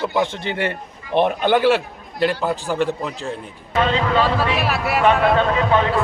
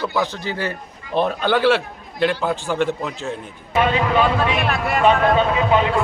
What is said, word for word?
Pastor जी ने और अलग अलग ਜਿਹੜੇ ਪਾਸਟਰ ਸਾਹਿਬ ਇੱਥੇ ਪਹੁੰਚੇ ਹੋਏ ਨੇ ਜੀ। ਬਹੁਤ ਵਧੀਆ ਲੱਗ ਰਿਹਾ ਸਾਰਾ।